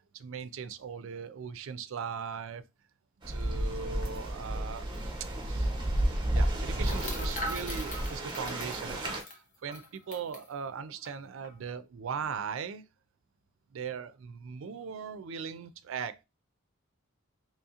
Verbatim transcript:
to maintain all the oceans life to uh, yeah, education is really is the foundation. When people uh, understand uh, the why, they're more willing to act.